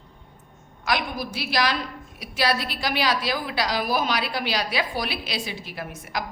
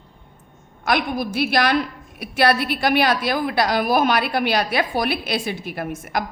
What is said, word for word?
अल्पबुद्धि, ज्ञान इत्यादि की कमी आती है, वो वो हमारी कमी आती है फोलिक एसिड की कमी से। अब